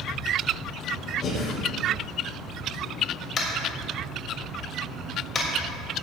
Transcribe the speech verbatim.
(no speech)